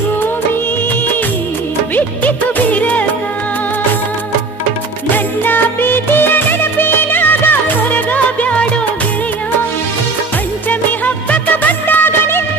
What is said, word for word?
ಪಂಚಮಿ ಹಬ್ಬಕ್ಕೆ ಬಂದಾಗ ನಿನ್ನ